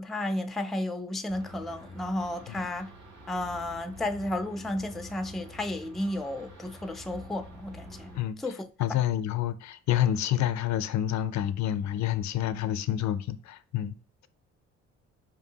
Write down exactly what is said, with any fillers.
他而言，他还有无限的可能，然后他啊、呃、在这条路上坚持下去，他也一定有不错的收获，我感觉，嗯，祝福他反吧。正以后也很期待他的成长改变吧，也很期待他的新作品。嗯。